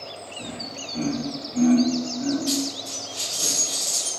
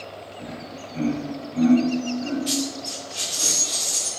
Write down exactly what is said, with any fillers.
(no speech)